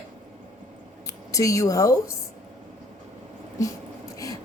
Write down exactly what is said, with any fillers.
to you hoes.